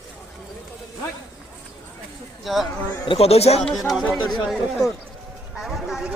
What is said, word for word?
কত হয়েছে?